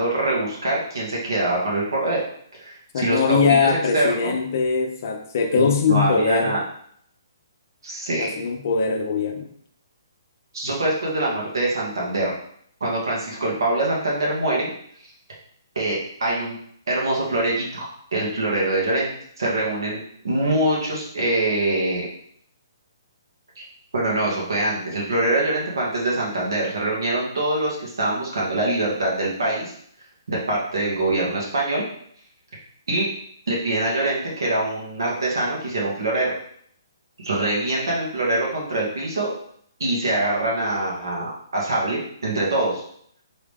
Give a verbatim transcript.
rebuscar quién se quedaba con el poder. Si los No había dominaba externo, presidente, o sea, se quedó sin no un había poder, nada. o sea, sin Sí. un poder el gobierno. Eso fue después de la muerte de Santander. Cuando Francisco de Paula Santander muere, eh, hay un hermoso florerito, el florero de Llorente. Se reúnen muchos, eh, bueno, no, eso fue antes. El florero de Llorente fue antes de Santander. Se reunieron todos los que estaban buscando la libertad del país de parte del gobierno español y le piden a Llorente, que era un artesano, que hiciera un florero. Revientan el florero contra el piso y se agarran a, a, a sable entre todos.